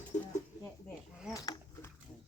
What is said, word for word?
แกะแบบนี้แล้ว